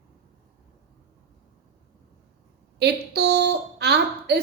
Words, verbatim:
एक तो आप इस